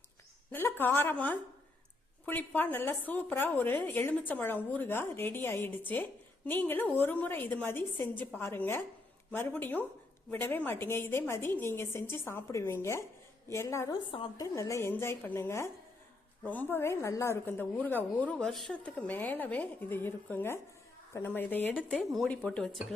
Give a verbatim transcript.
நல்ல காரமாக புளிப்பாக நல்லா சூப்பராக ஒரு எலுமிச்சம்பழம் ஊறுகாய் ரெடி ஆயிடுச்சு. நீங்களும் ஒரு முறை இது மாதிரி செஞ்சு பாருங்க, மறுபடியும் விடவே மாட்டீங்க. இதே மாதிரி நீங்கள் செஞ்சு சாப்பிடுவீங்க. எல்லாரும் சாப்பிட்டு நல்லா என்ஜாய் பண்ணுங்க. ரொம்பவே நல்லா இருக்கும் இந்த ஊறுகாய். ஒரு வருஷத்துக்கு மேலவே இது இருக்குங்க. இப்போ நம்ம இதை எடுத்து மூடி போட்டு வச்சுக்கலாம்.